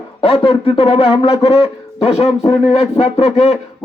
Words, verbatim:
অতর্কিতভাবে হামলা করে দশম শ্রেণীর এক ছাত্রকে